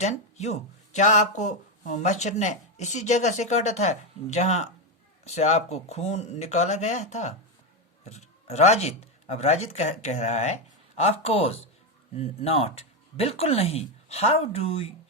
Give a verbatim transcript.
Then you. क्या आपको मच्छर ने इसी जगह से काटा था जहां से आपको खून निकाला गया था? राजित, अब राजित कह, कह रहा है ऑफ कोर्स नॉट, बिल्कुल नहीं। How do